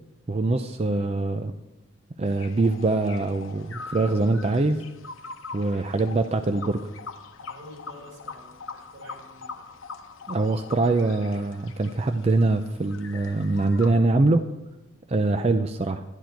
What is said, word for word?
وفي النص آه، آه، بيف بقى او فراخ زي ما انت عايز، والحاجات بقى بتاعت البرجر. هو اختراعي، آه، كان في حد هنا في ال- من عندنا يعني عامله، آه، حلو الصراحة.